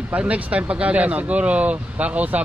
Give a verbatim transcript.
Pag next time pagka gano'n, siguro kakausap